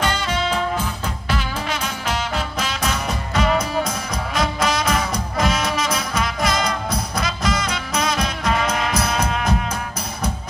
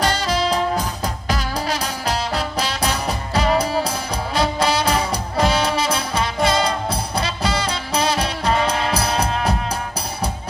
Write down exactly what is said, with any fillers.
(no speech)